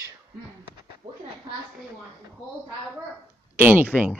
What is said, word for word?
Hmm. What can I possibly want in the whole entire world? Anything.